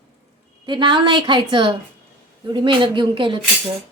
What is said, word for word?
ते नाव नाही खायचं, एवढी मेहनत घेऊन केलं तिचं.